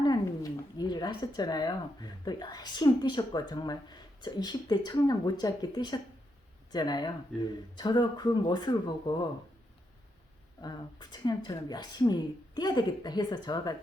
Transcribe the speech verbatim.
하는 일을 하셨잖아요. 네. 또 열심히 뛰셨고 정말 저 이십 대 청년 못지않게 뛰셨잖아요. 예. 저도 그 모습을 보고 어, 부처님처럼 열심히 뛰어야 되겠다 해서 저가